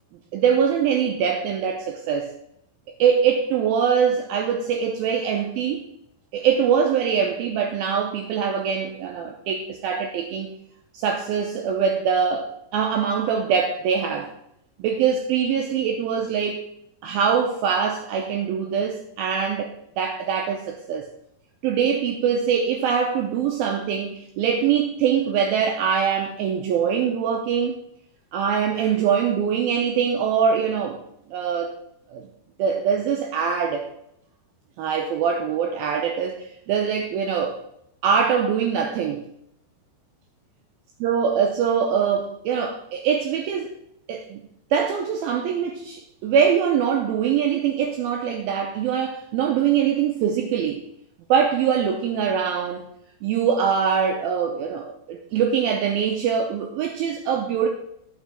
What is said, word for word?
There wasn't any depth in that success. It, it was, I would say, it's very empty. It was very empty, but now people have again uh, take, started taking success with the uh, amount of depth they have. Because previously it was like how fast I can do this, and that that is success. Today people say if I have to do something, let me think whether I am enjoying working, I am enjoying doing anything, or you know, uh, the, there's this ad. I forgot what ad it is. There's like you know, art of doing nothing. So uh, so uh, you know, it's because it, that's also something which where you are not doing anything. It's not like that. You are not doing anything physically, but you are looking around. You are uh, you know looking at the nature, which is a beautiful.